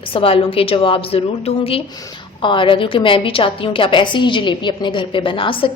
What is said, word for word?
सवालों के जवाब ज़रूर दूंगी, और क्योंकि मैं भी चाहती हूँ कि आप ऐसी ही जलेबी अपने घर पे बना सकें।